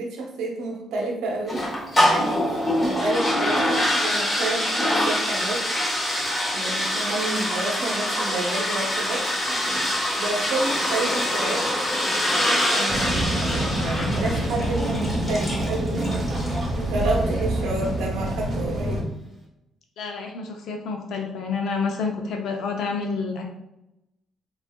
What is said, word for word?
شخصيته مختلفة أوي، يعني مختلف مختلف حاجات يعني كمان من حياتنا نفس المواد وكده، بس هو مختلف شوية، مبقاش حد مختلف أوي. جربت ايه الشعور ده مع حد قريب؟ لا لا احنا شخصياتنا مختلفة، يعني انا مثلا كنت احب اقعد اعمل